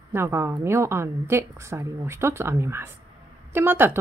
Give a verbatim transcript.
長編みを編んで鎖を一つ編みます。で、また